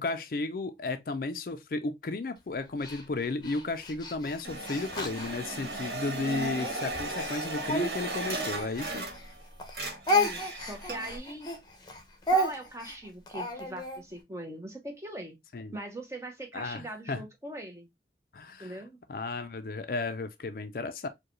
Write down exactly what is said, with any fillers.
castigo é também sofrido, o crime é, é cometido por ele e o castigo também é sofrido por ele, nesse sentido de ser a consequência do crime que ele cometeu, é isso? Só que aí, qual é o castigo que, que vai acontecer com ele? Você tem que ler, Sim. mas você vai ser castigado ah. junto com ele, entendeu? Ah, meu Deus, é, eu fiquei bem interessado.